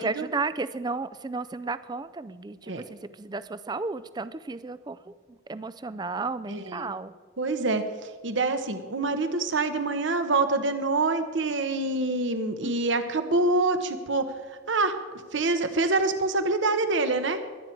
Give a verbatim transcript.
Te ajudar, porque senão, senão você não dá conta, amiga. E, tipo é. assim, você precisa da sua saúde, tanto física como emocional, mental. É. Pois é. E daí, assim, o marido sai de manhã, volta de noite e, e acabou, tipo, ah, fez, fez a responsabilidade dele, né?